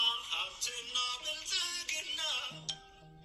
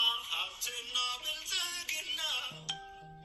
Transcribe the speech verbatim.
ሀብትና ብልጽግና